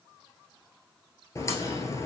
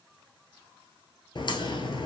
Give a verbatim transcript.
(no speech)